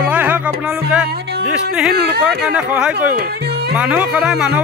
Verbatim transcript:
ওলাই হওক আপোনালোকে দৃষ্টিহীন লোকৰ কাৰণে সহায় কৰিব। মানুহ সদায় মানুহ